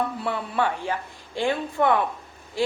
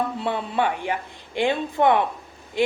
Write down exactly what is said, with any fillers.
Mamma, yeah. M for